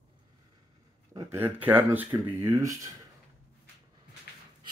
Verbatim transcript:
My bed cabinets can be used.